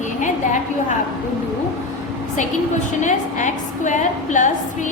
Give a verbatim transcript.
ये है that you have to do. Second question is x square plus three